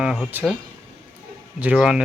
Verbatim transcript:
হচ্ছে zero one